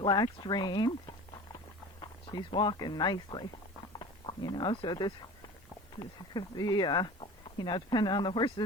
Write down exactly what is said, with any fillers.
Relaxed rein. She's walking nicely, you know, so this, this could be, uh, you know, depending on the horses.